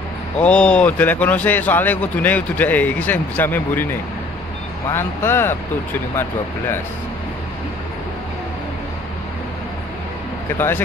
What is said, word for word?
Oh, telekono sih soalnya kudune dudeke iki sing bisa memburine. Mantep, tujuh lima satu dua. Ketoke